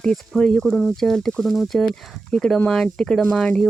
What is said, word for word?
तीच फळी इकडून उचल तिकडून उचल, इकडं मांड तिकडं मांड.